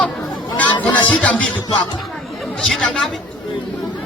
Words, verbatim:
Kuna shida mbili kwako. Shida ngapi?